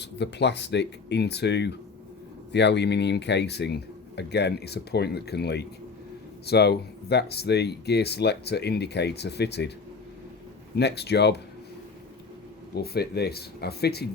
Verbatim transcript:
the plastic into the aluminium casing, again, it's a point that can leak. So that's the gear selector indicator fitted. Next job will fit this. I've fitted